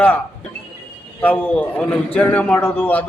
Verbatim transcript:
ತಾವು ಅವನ್ನ ವಿಚಾರಣೆ ಮಾಡೋದು ಅದು